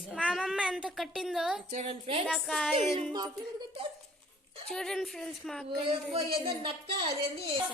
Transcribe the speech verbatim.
మా అమ్మమ్మ ఎంత కట్టిందో చూడండి ఫ్రెండ్స్. మా అక్క